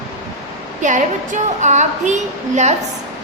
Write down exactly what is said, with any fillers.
प्यारे बच्चों, आप भी लफ्ज़